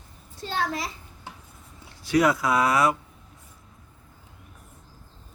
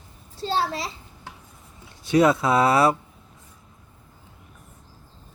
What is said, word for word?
เชื่อไหมเชื่อครับ